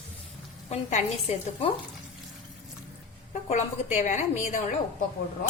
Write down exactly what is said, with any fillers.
கொஞ்சம் தண்ணி சேர்த்துப்போம். இப்போ குழம்புக்கு தேவையான மீதம் உள்ள உப்பை போடுறோம்.